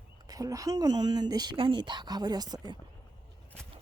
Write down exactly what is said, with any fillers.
별로 한 건 없는데 시간이 다 가버렸어요.